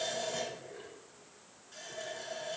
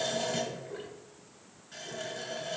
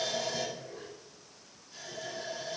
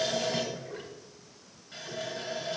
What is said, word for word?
(no speech)